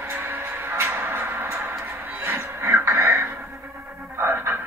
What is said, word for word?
You came after me.